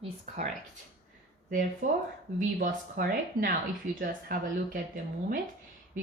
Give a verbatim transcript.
is correct. Therefore, V was correct. Now, if you just have a look at the moment, we